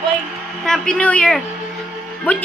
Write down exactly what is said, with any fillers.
Happy New Year!